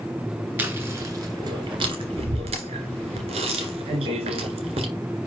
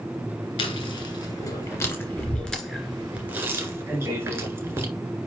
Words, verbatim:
Amazing.